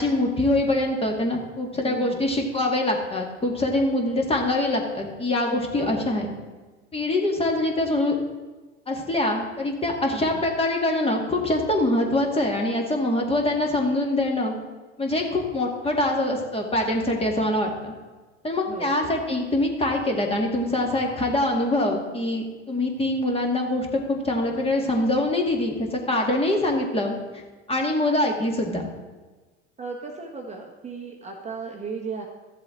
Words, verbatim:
ती मोठी होईपर्यंत त्यांना खूप साऱ्या गोष्टी शिकवाव्या लागतात. खूप सारी मूल्य सांगावी लागतात, की या गोष्टी अशा आहेत. पिढीनुसार जरी त्या सुरू असल्या, तरी त्या अशा प्रकारे करणं ना खूप जास्त महत्त्वाचं आहे आणि याचं महत्त्व त्यांना समजून देणं म्हणजे एक खूप मोठं टास्क असतं पॅरेंट्ससाठी असं मला वाटतं. तर मग हो. त्यासाठी तुम्ही काय केलत आणि तुमचा असा एखादा अनुभव, की तुम्ही ती मुलांना गोष्ट खूप चांगल्या प्रकारे समजावूनही दिली, त्याचं कारणही सांगितलं आणि मुलं ऐकली सुद्धा? अ, कसं आहे बघा, की आता हे जे आहे